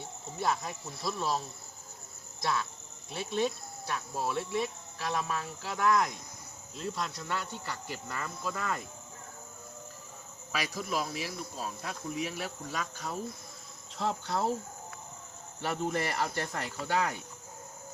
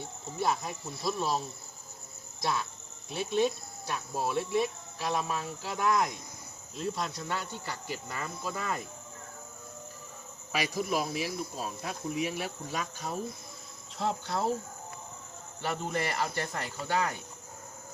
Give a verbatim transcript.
ผมอยากให้คุณทดลองจากเล็กๆจากบ่อเล็กๆกะละมังก็ได้หรือภาชนะที่กักเก็บน้ำก็ได้ไปทดลองเลี้ยงดูก่อนถ้าคุณเลี้ยงแล้วคุณรักเขาชอบเขาเราดูแลเอาใจใส่เขาได้